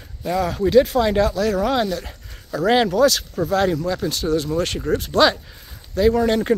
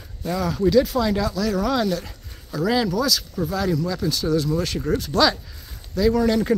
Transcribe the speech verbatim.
Now, we did find out later on that Iran was providing weapons to those militia groups, but they weren't in control.